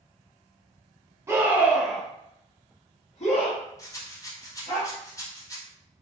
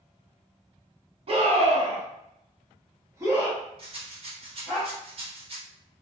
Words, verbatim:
(no speech)